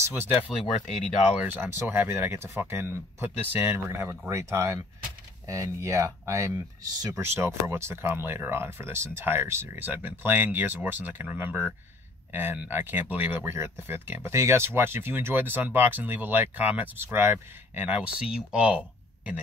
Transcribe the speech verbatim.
This was definitely worth eighty dollars. I'm so happy that I get to fucking put this in. We're going to have a great time. And yeah, I'm super stoked for what's to come later on for this entire series. I've been playing Gears of War since I can remember, and I can't believe that we're here at the fifth game. But thank you guys for watching. If you enjoyed this unboxing, leave a like, comment, subscribe, and I will see you all